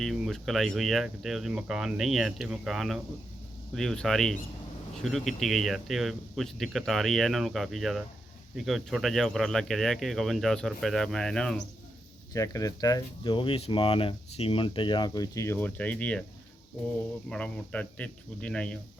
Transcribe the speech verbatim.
ਮੁਸ਼ਕਲ ਆਈ ਹੋਈ ਹੈ ਤੇ ਉਹਦੇ ਮਕਾਨ ਨਹੀਂ ਹੈ ਤੇ ਮਕਾਨ ਉਹਦੀ ਉਸਾਰੀ ਸ਼ੁਰੂ ਕੀਤੀ ਗਈ ਹੈ ਤੇ ਕੁਝ ਦਿੱਕਤ ਆ ਰਹੀ ਹੈ ਇਹਨਾਂ ਨੂੰ ਕਾਫੀ ਜ਼ਿਆਦਾ। ਇੱਕ ਛੋਟਾ ਜਿਹਾ ਉਪਰਾਲਾ ਕਰਿਆ ਕਿ ਇਕਵੰਜਾ ਸੌ ਰੁਪਏ ਦਾ ਮੈਂ ਇਹਨਾਂ ਨੂੰ ਚੈੱਕ ਦਿੱਤਾ ਹੈ। ਜੋ ਵੀ ਸਮਾਨ ਸੀਮੈਂਟ ਜਾਂ ਕੋਈ ਚੀਜ਼ ਹੋਰ ਚਾਹੀਦੀ ਹੈ ਉਹ ਮਾੜਾ ਮੋਟਾ ਤੇ ਚੂਦੀ ਨਹੀਂ